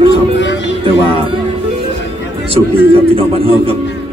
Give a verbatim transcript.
แต่ว่าสุดดีครับพี่น้องบ้านเฮาครับ